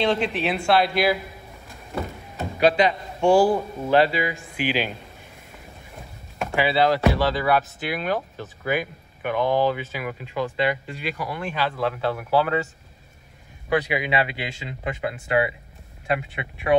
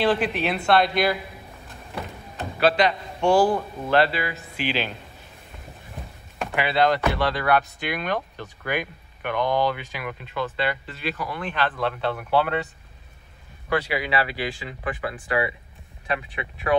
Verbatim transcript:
Look at the inside here. Got that full leather seating. Pair that with your leather wrapped steering wheel. Feels great. Got all of your steering wheel controls there. This vehicle only has eleven thousand kilometers. Of course, you got your navigation, push button start, temperature control.